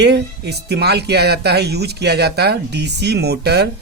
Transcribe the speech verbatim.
ये इस्तेमाल किया जाता है, यूज किया जाता है डीसी मोटर